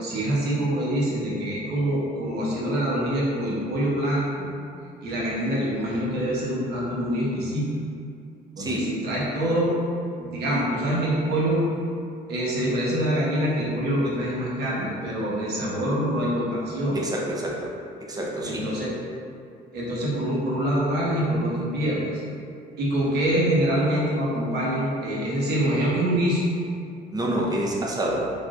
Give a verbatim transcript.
Si es así como me dices, de que es como como haciendo la analogía como el pollo blanco y la gallina, yo me imagino que debe ser un plato muy exquisito, porque Sí, si trae todo, digamos, tú sabes que el pollo, eh, se diferencia de la gallina, que el pollo lo que trae es más carne, pero el sabor no hay comparación. exacto, exacto, exacto, sí. Entonces entonces por un por un lado ganas y por el otro pierdes. ¿Y con qué generalmente lo acompañan? Eh, es decir, me imagino que es un guiso. No, no, es asado.